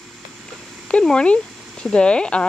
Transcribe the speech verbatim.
Good morning. Today I